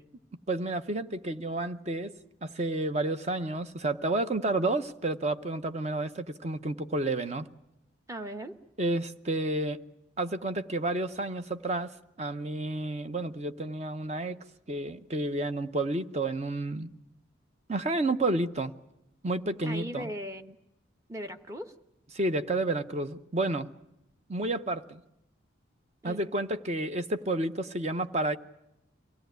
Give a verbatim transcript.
Pues mira, fíjate que yo antes, hace varios años, o sea, te voy a contar dos, pero te voy a preguntar primero esta que es como que un poco leve, ¿no? A ver. Este, haz de cuenta que varios años atrás, a mí, bueno, pues yo tenía una ex que, que vivía en un pueblito, en un, ajá, en un pueblito, muy Ahí pequeñito. de, de Veracruz. Sí, de acá de Veracruz. Bueno, muy aparte. Haz de Mm. cuenta que este pueblito se llama Para.